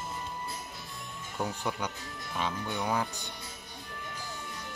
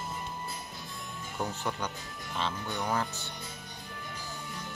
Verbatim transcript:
công suất là tám mươi oát.